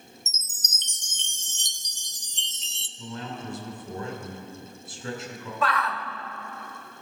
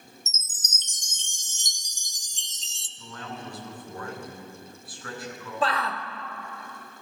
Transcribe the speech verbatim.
The lamp was before it and stretched across. Wow!